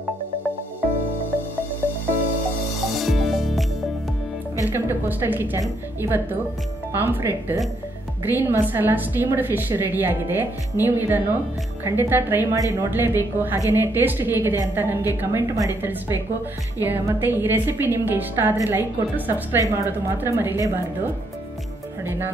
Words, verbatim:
Welcome to coastal kitchen. ಇವತ್ತು pomfret green masala steamed fish ರೆಡಿಯಾಗಿದೆ. ನೀವು ಇದನ್ನು ಖಂಡಿತ ಟ್ರೈ ಮಾಡಿ ನೋಡಲೇಬೇಕು. ಹಾಗೆಯೇ ಟೇಸ್ಟ್ ಹೇಗಿದೆ ಅಂತ ನನಗೆ ಕಮೆಂಟ್ ಮಾಡಿ ತಿಳಿಸ್ಬೇಕು. ಮತ್ತು ಈ ರೆಸಿಪಿ ನಿಮಗೆ ಇಷ್ಟ ಆದರೆ ಲೈಕ್ ಕೊಟ್ಟು ಸಬ್ಸ್ಕ್ರೈಬ್ ಮಾಡೋದು ಮಾತ್ರ ಮರೀಲೇಬಾರ್ದು. ನೋಡಿ, ನಾನು